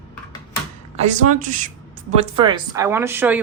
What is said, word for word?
I just want to, sh but first, I want to show you